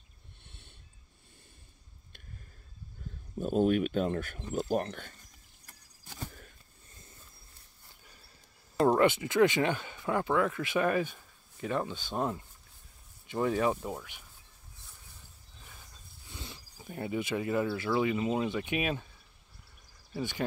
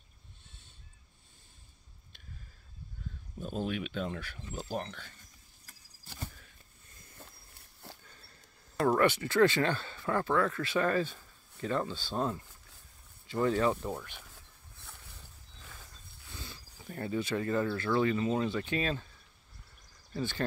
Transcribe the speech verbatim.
But we'll leave it down there a bit longer. Rust nutrition, proper exercise, get out in the sun, enjoy the outdoors. The thing I do is try to get out here as early in the morning as I can, and it's kind of